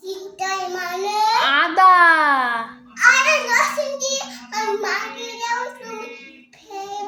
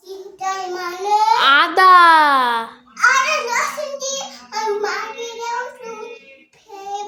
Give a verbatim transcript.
আদা